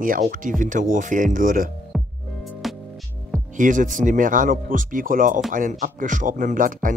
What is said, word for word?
mir auch die Winterruhe fehlen würde. Hier sitzen die Meranopus bicolor auf einem abgestorbenen Blatt